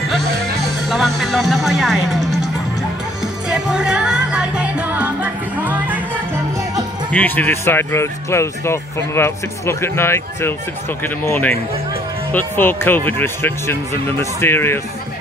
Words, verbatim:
ระวังเป็นลมนะพ่อใหญ่Usually this side road's closed off from about six o'clock at night till six o'clock in the morning, but for COVID restrictions and the mysterious